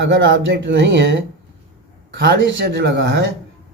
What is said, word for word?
अगर ऑब्जेक्ट नहीं है, खाली सेट लगा है